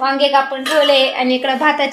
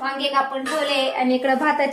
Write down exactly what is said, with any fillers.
वांगे कापून ठेवले आणि इकडे भाताची